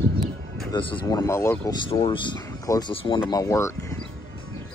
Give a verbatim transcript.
This is one of my local stores, closest one to my work.